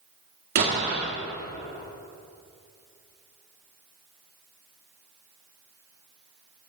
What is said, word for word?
(no speech)